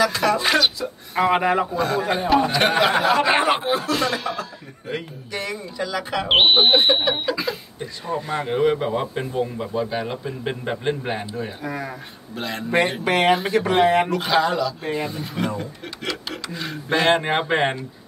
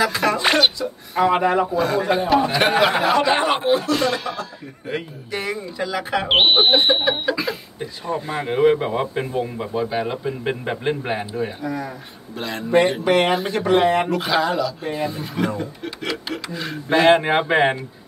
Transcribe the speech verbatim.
ครับเอาเอาได้หรอกกูพูดซะแล้วเอาได้หรอกกูพูดซะแล้วจริงฉันรักเขาแต่ชอบมากเลยเว้ยแบบว่าเป็นวงแบบบอยแบนด์แล้วเป็นเป็นแบบเล่นแบรนด์ด้วยอ่ะแบรนด์แบรนด์ไม่ใช่แบรนด์ลูกค้าเหรอแบรนด์แบรนด์เนี่ยแบรนด์